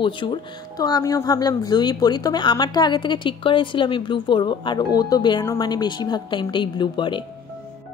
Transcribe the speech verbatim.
প্রচুর। তো আমিও ভাবলাম ব্লুই পরি, তবে আমারটা আগে থেকে ঠিক করেছিল আমি ব্লু পরবো, আর ও তো বেরানো মানে বেশিরভাগ টাইমটাই ব্লু পরে।